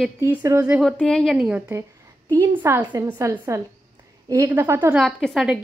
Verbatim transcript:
ये तीस रोजे होते हैं या नहीं होते, तीन साल से मुसलसल। एक दफ़ा तो रात के साढ़े